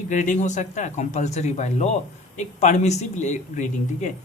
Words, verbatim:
Grading हो सकता है कंपलसरी बाय लॉ, एक परमिसिव ग्रेडिंग, ठीक है।